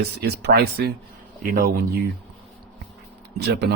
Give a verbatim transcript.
It's, it's pricey, you know, when you jumping